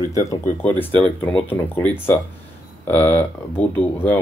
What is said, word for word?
prioritetno koji koriste elektromotorna kolica budu veoma